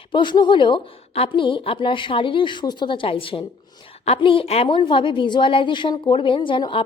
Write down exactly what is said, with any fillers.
প্রশ্ন হলো, আপনি আপনার শারীরিক সুস্থতা চাইছেন। আপনি এমনভাবে ভিজুয়ালাইজেশন করবেন যেন